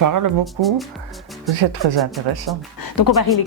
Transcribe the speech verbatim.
parle beaucoup. C'est très intéressant. Donc on va